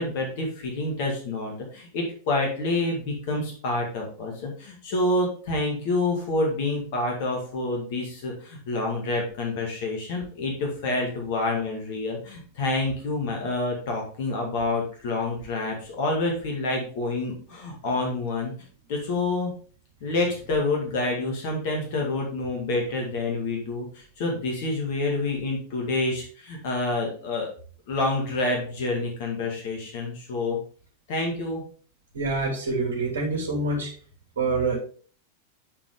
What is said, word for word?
but the feeling does not. It quietly becomes part of us. So thank you for being part of uh, this uh, long drive conversation. It felt warm and real. Thank you. Ma- uh, talking about long drives always feel like going on one. So let the road guide you. Sometimes the road know better than we do. So this is where we in today's uh, uh, long drive journey conversation. So thank you. Yeah, absolutely. Thank you so much for